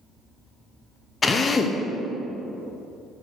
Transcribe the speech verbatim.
(no speech)